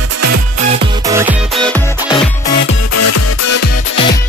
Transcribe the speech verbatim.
(no speech)